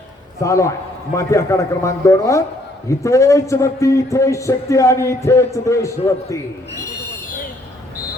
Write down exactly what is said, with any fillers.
चालू आहे माती आखाडा क्रमांक दोन वर इथेच भक्ती इथेच शक्ती आणि इथेच देशभक्ती.